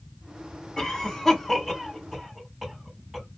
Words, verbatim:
(no speech)